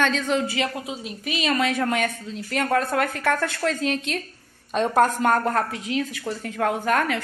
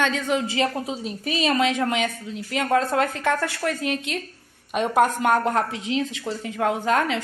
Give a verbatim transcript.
Finaliza o dia com tudo limpinho, amanhã já amanhece tudo limpinho. Agora só vai ficar essas coisinhas aqui. Aí eu passo uma água rapidinho, essas coisas que a gente vai usar, né?